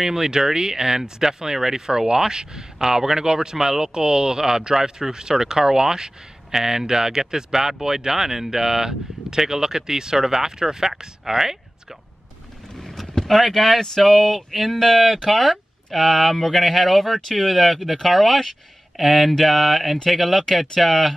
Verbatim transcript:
extremely dirty and it's definitely ready for a wash. Uh, we're gonna go over to my local uh, drive-through sort of car wash and uh, get this bad boy done and uh, take a look at these sort of after effects. All right, let's go. All right guys, so in the car, um, we're gonna head over to the, the car wash and, uh, and take a look at uh,